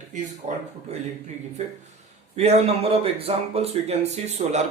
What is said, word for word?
is called photoelectric effect. We have number of examples. We can see solar